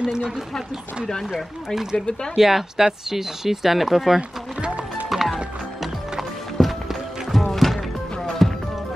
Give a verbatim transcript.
And then you'll just have to scoot under. Are you good with that? Yeah, that's she's okay. she's done it before.